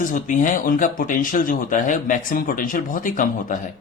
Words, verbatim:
होती हैं उनका पोटेंशियल जो होता है, मैक्सिमम पोटेंशियल बहुत ही कम होता है।